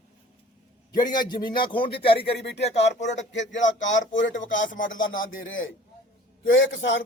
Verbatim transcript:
ਜਿਹੜੀਆਂ ਜ਼ਮੀਨਾਂ ਖੋਣ ਦੀ ਤਿਆਰੀ ਕਰੀ ਬੈਠੇ ਆ ਕਾਰਪੋਰੇਟ, ਜਿਹੜਾ ਕਾਰਪੋਰੇਟ ਵਿਕਾਸ ਮਾਡਲ ਦਾ ਨਾਂ ਦੇ ਰਿਹਾ ਹੈ ਕਿ ਇਹ ਕਿਸਾਨ